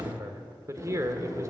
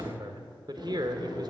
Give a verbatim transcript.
But here it was